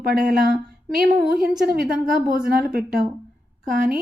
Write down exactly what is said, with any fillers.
పడేలా మేము ఊహించని విధంగా భోజనాలు పెట్టావు. కానీ